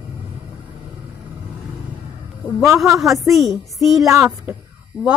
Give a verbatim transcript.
वह हंसी, सी लाफ्ड।